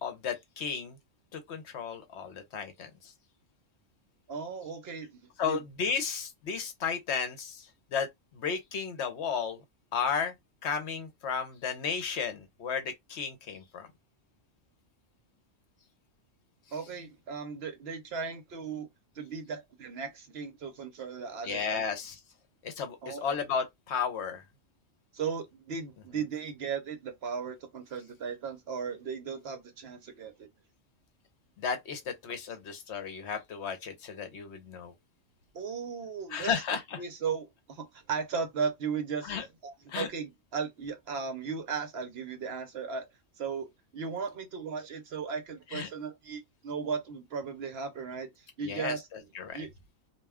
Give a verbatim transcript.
of that king to control all the titans. Oh, okay. So Did these these titans that breaking the wall are coming from the nation where the king came from. okay. Um, they they're trying to to be the the next king to control the other country. Yes, it's a, it's all Oh, about power. so did Mhm. did they get it the power to control the Titans, or they don't have the chance to get it? That is the twist of the story. You have to watch it so that you would know. Oh, that's the twist. So I thought that you would just okay. I'll y- um you ask, I'll give you the answer. Uh, so you want me to watch it so I could personally know what would probably happen, right? You Yes, just that's you correct.